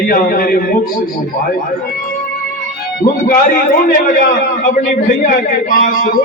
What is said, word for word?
मेरे मुख से मोबाइल गुनगारी रोने लगा अपनी भैया के पास।